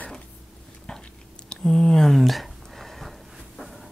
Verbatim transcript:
And